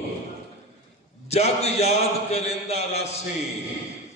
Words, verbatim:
जग याद करेंदा रासी